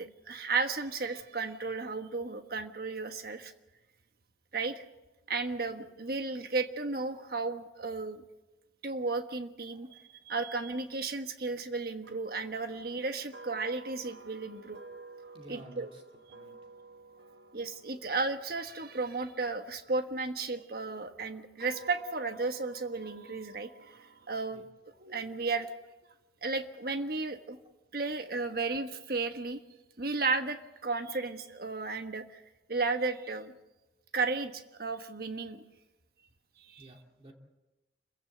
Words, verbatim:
have some self control, how to control yourself, right? And um, we'll get to know how uh, to work in team. Our communication skills will improve and our leadership qualities it will improve. it Yeah, that's the point. Yes, it helps us to promote uh, sportsmanship, uh, and respect for others also will increase, right? uh, Yeah. and we are like when we play uh, very fairly, we'll have that confidence, uh, and we'll have that uh, courage of winning. Yeah, that